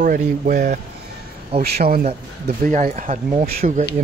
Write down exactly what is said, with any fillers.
already where I was showing that the V eight had more sugar in